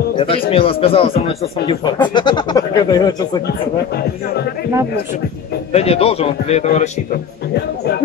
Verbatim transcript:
Я так смело сказал, сам начал сомневаться, когда я начал садиться, да? Да не, должен, он для этого рассчитан.